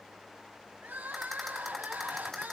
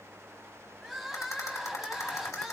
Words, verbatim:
(no speech)